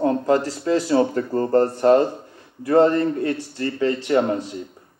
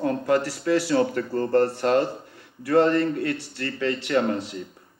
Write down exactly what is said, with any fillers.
on participation of the Global South during its G P A chairmanship.